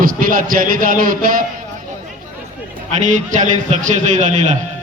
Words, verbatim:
कुस्तीला challenge आलं होतं आणि चॅलेंज सक्सेसही झालेला आहे.